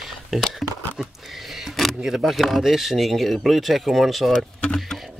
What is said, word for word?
You can get a bucket like this and you can get a blue tack on one side